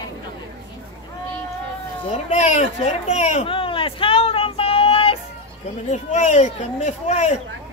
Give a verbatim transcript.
Set him down, set him down. Come on, let's hold them, boys. Coming this way, coming this way.